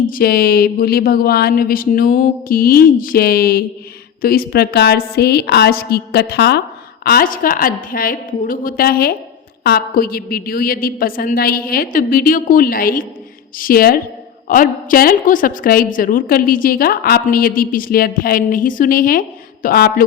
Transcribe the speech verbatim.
जय। बोलिए भगवान विष्णु की जय। तो इस प्रकार से आज की कथा, आज का अध्याय पूर्ण होता है। आपको ये वीडियो यदि पसंद आई है तो वीडियो को लाइक, शेयर और चैनल को सब्सक्राइब ज़रूर कर लीजिएगा। आपने यदि पिछले अध्याय नहीं सुने हैं तो आप लोग